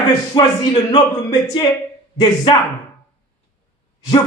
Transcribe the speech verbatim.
J'avais choisi le noble métier des armes. Je